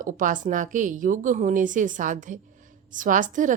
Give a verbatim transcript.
उपासना के योग्य होने से साध्य स्वास्थ्य